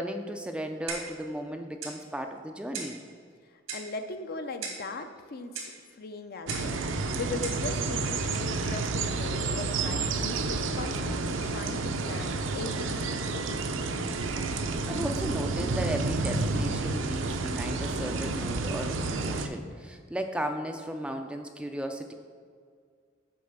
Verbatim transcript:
Learning to surrender to the moment becomes part of the journey. And letting go like that feels freeing as well. Because it just teaches you what life is constantly trying to plan. I've also noticed that every destination leaves behind a certain mood or emotion, like calmness from mountains, curiosity